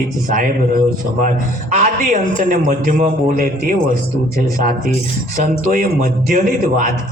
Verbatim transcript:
સાહેબ રહ્યો સમાજ આદિ અંત અને મધ્યમાં બોલે તે વસ્તુ છે. સાથી સંતોએ મધ્યની જ વાત